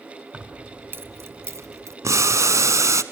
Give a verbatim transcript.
(no speech)